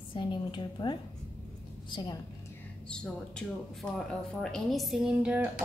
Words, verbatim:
centimeter per second. So to for uh, for any cylinder